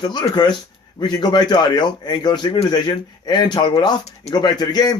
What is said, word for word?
The Ludicrous, we can go back to audio and go to synchronization and toggle it off and go back to the game.